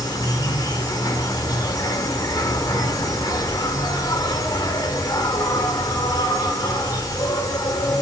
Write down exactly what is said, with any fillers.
(no speech)